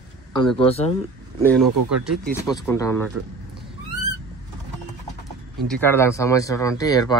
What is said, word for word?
అందుకోసం నేను ఒక్కొక్కటి తీసుకొచ్చుకుంటాను అన్నట్టు. ఇంటికాడ దానికి సంబంధించినటువంటి ఏర్పాటు